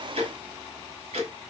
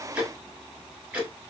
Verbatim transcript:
(no speech)